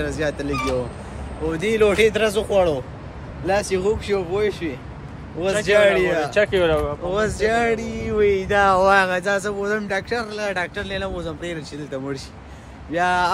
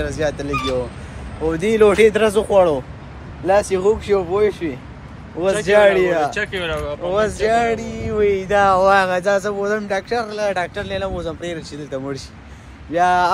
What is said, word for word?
زیاته لګیو او دې لوټې درز خوړو لاس یې خوب شو پوه شوې اوس جاړي اوس جاړي وایي دا واغه ځه زه بوځم ډاکټر له ډاکټر لیله بوځم پرېږده چې دلته مړ شي بیا